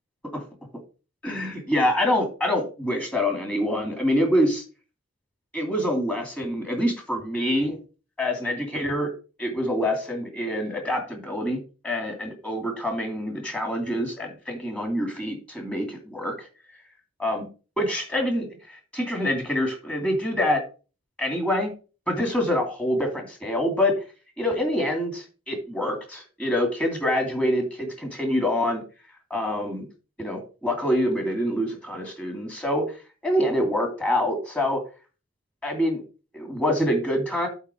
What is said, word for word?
Yeah, I don't I don't wish that on anyone. I mean, it was it was a lesson, at least for me as an educator, it was a lesson in adaptability and, and overcoming the challenges and thinking on your feet to make it work. Um, which I mean, teachers and educators, they do that anyway, but this was at a whole different scale. But you know, in the end, it worked. You know, kids graduated, kids continued on. Um, you know, luckily, I mean, they didn't lose a ton of students. So in the end, it worked out. So, I mean, was it a good time?